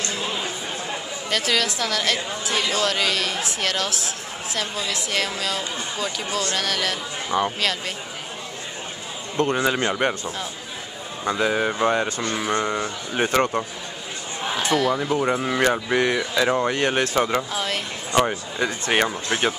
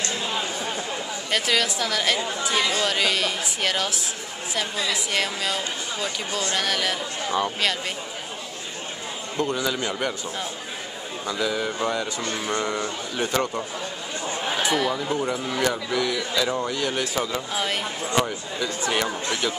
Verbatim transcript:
Jag tror jag stannar ett till år i Seros. Sen får vi se om jag går till Boren eller ja. Mjölby. Boren eller Mjölby är det så? Ja. Men det, vad är det som uh, lutar åt då? Tvåan i Boren, Mjölby, är det A I eller i södra? A I. A I, eller trean då? Vilket?